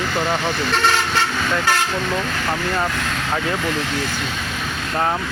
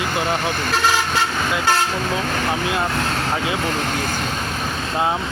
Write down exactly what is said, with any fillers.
করা হবে। প্যাকেজ মূল্য আমি আগে বলে দিয়েছি, দাম